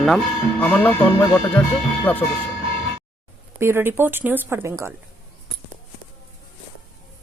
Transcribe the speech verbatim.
নাম আমার নাম তন্ময় ভট্টাচার্য, ক্লাব সদস্য। Bureau report, news for Bengal.